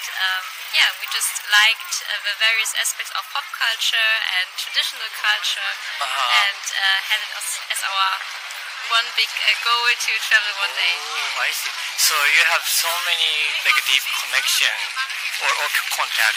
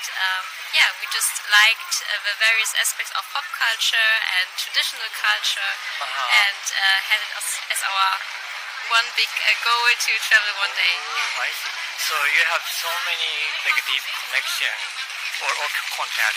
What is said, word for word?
Um, yeah, we just liked uh, the various aspects of pop culture and traditional culture, uh-huh. and uh, had it as, as our one big uh, goal to travel one day. Oh, I see. So you have so many like deep connection or, or contact